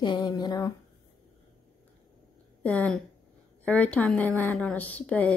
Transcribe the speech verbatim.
game, you know. Then every time they land on a space,